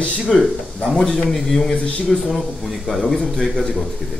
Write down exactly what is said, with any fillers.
식을 나머지 정리 이용해서 식을 써놓고 보니까 여기서부터 여기까지가 어떻게 돼?